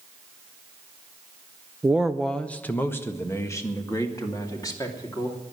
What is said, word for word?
War was, to most of the nation, a great dramatic spectacle,